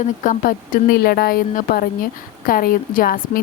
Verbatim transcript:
നിൽക്കാൻ പറ്റുന്നില്ലടാ എന്ന് പറഞ്ഞ് കരയും ജാസ്മിൻ.